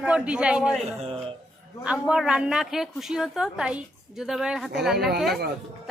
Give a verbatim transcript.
design আকবর রান্না খেয়ে খুশি হতো, তাই যোধা ভাইয়ের হাতে রান্না খেয়ে